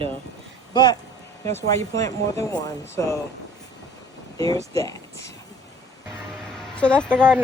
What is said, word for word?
Yeah. But that's why you plant more than one. So there's that. So that's the garden.